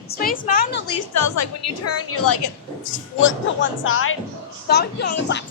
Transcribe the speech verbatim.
Space Mountain at least does, like, when you turn, you're like, it just flip to one side. Donkey Kong is like,